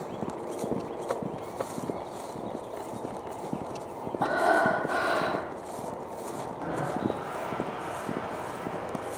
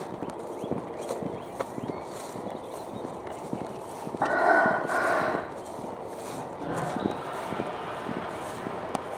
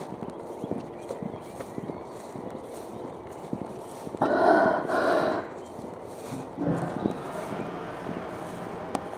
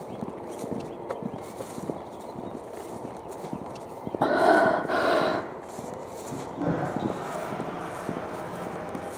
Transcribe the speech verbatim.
(no speech)